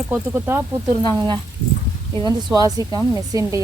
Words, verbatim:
கொத்து கொத்தாக பூத்து இருந்தாங்கங்க. இது வந்து சுவாசிக்கம் மெஸ்ஸிண்டியா.